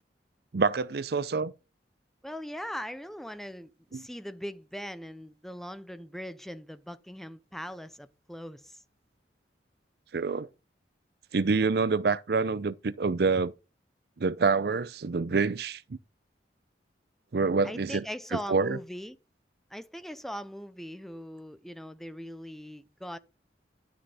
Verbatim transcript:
Bucket list also? Well, yeah, I really want to see the Big Ben and the London Bridge and the Buckingham Palace up close. So, do you know the background of the pi- of the the towers, the bridge? Where what I is think it I saw a before? movie. I think I saw a movie who, you know, they really got